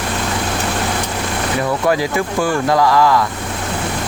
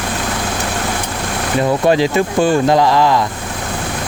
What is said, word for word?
Nếu có giấy tứ pư nó là à